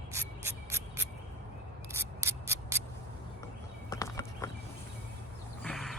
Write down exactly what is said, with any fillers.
(no speech)